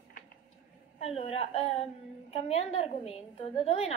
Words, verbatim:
Allora, um, cambiando argomento, da dove